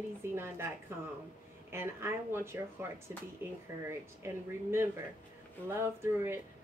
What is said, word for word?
zenon dot com, and I want your heart to be encouraged. And remember, love through it,